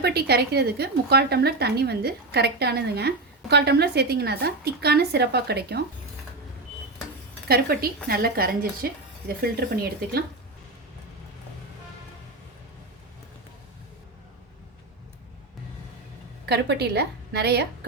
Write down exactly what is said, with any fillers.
பட்டி கரைக்கிறதுக்கு முக்கால் டம்ளர் தண்ணி வந்து கரெக்டானதுங்க. முக்கால் டம்ளர் சேர்த்திங்கன்னா தான் திக்கான சிறப்பாக கிடைக்கும். கருப்பட்டி நல்லா கரைஞ்சிருச்சு. இதை ஃபில்டர் பண்ணி எடுத்துக்கலாம். கருப்பட்டியில் நிறைய